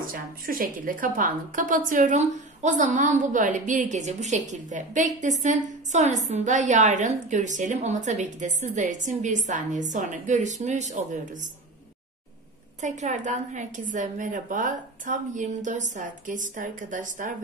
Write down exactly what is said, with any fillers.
edeceğim. Şu şekilde kapağını kapatıyorum. O zaman bu böyle bir gece bu şekilde beklesin. Sonrasında yarın görüşelim ama tabii ki de sizler için bir saniye sonra görüşmüş oluyoruz. Tekrardan herkese merhaba. Tam yirmi dört saat geçti arkadaşlar.